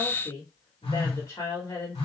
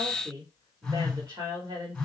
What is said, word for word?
healthy than the child had